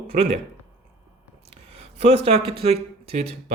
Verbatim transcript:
그런데요. First architected